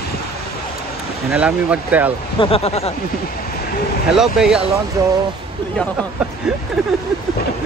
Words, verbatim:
Yan na lang yung mag-tell. Hello, Bea Alonzo.